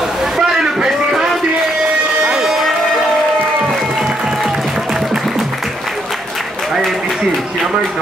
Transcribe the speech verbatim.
빨리 패스 가운데. 아예 미친 시험을